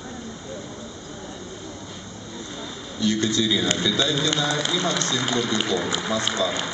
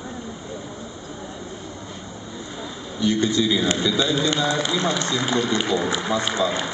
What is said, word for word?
Екатерина Петайкина и Максим Курдюков, Москва.